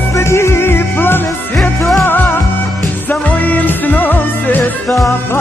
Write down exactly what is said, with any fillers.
Plane svjetla, sa mojim snom se stapa.